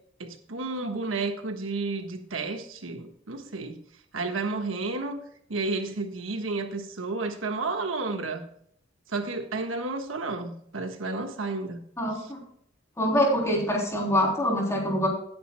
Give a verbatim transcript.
É tipo um boneco de, de teste, não sei. Aí ele vai morrendo e aí eles revivem a pessoa, tipo, é mó lombra. Só que ainda não lançou, não. Parece que vai lançar ainda. Nossa. Vamos ver, porque ele parece ser um bom ator, mas será que eu vou